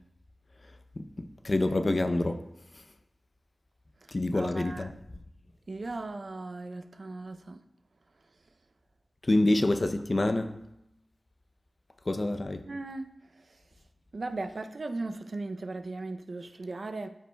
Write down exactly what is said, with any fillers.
Credo proprio che andrò, ti dico la verità. Io in realtà non lo so. Tu invece questa settimana cosa farai? Eh, vabbè, a parte che oggi non ho fatto niente praticamente, devo studiare.